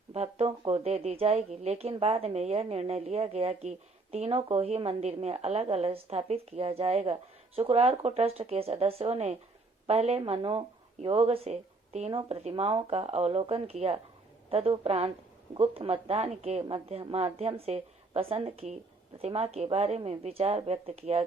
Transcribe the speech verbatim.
भक्तों को दे दी जाएगी, लेकिन बाद में यह निर्णय लिया गया कि तीनों को ही मंदिर में अलग अलग स्थापित किया जाएगा। शुक्रवार को ट्रस्ट के सदस्यों ने पहले मनोयोग से तीनों प्रतिमाओं का अवलोकन किया। तदुपरांत गुप्त मतदान के माध्यम से पसंद की प्रतिमा के बारे में विचार व्यक्त किया।